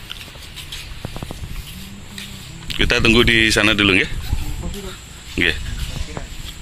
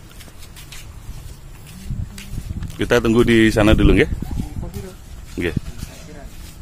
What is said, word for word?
Kita tunggu di sana dulu ya. Oke.